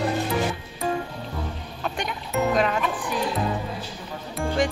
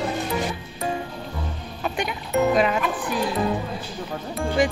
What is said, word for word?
엎드려. 그렇지. 왜